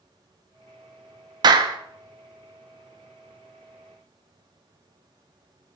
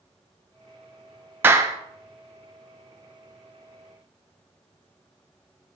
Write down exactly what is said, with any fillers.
(no speech)